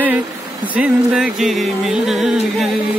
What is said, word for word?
जिंदगी मिल गई।